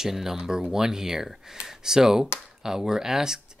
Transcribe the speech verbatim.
number one here. So uh, we're asked